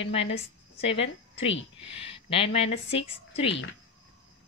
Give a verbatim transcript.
nine minus seven, three. nine minus six, three.